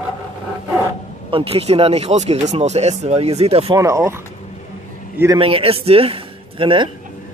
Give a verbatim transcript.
und kriegt den da nicht rausgerissen aus der Äste, weil ihr seht da vorne auch jede Menge Äste drinne.